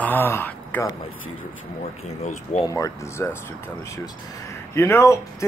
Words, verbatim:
Ah, God, my feet hurt from walking in those Walmart disaster tennis shoes. You know,